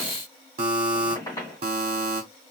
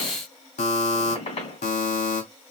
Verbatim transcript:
(no speech)